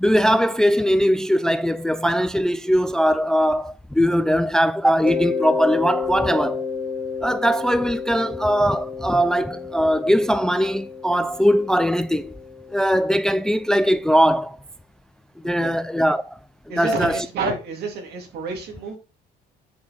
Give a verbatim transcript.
Do you have a face in any issues like if your financial issues or uh, do you don't have uh, eating properly, what whatever. Uh, that's why we can uh, uh, like uh, give some money or food or anything. Uh, they can treat like a god. They, yeah, Is that's this an that's inspire? Is this an inspirational